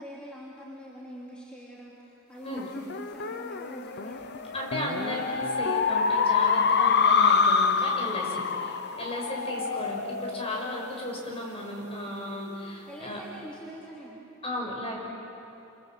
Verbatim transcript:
వేరే లాంగ్ టర్మ్లో ఏమైనా ఇన్వెస్ట్ చేయడం అది అంటే అందరికీ సేఫ్ అంటే జాగ్రత్తగా ఉండడం అయితే ఎల్ఐసి ఎల్ఐసి తీసుకోవడం ఇప్పుడు చాలా వరకు చూస్తున్నాం మనం. ఎల్ఐసి ఇన్సూరెన్స్ అని అవును లైక్